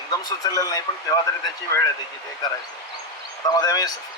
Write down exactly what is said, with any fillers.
एकदम सुचलेलं नाही, पण केव्हा तरी त्याची वेळ येते की ते करायचं. आता मध्ये मी